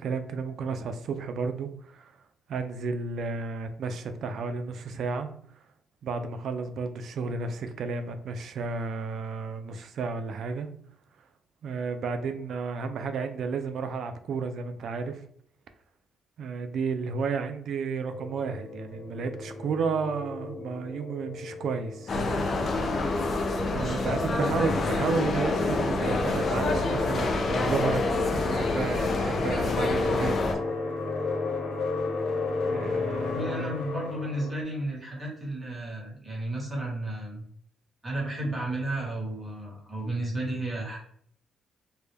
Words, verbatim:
كلام كده ممكن اصحى الصبح برضو انزل آه، اتمشى بتاع حوالي نص ساعة. بعد ما اخلص برضو الشغل نفس الكلام، اتمشى نص ساعة ولا حاجة. آه، بعدين آه، اهم حاجة عندي لازم اروح العب كورة زي ما انت عارف. آه، دي الهواية عندي رقم واحد، يعني ما لعبتش كورة ما يومي ما يمشيش كويس. انت انت حاول حاول ان انت يعني عندك مثلا موضوع والله انا برضو بالنسبه لي من الحاجات اللي يعني مثلا انا بحب اعملها او او بالنسبه لي هي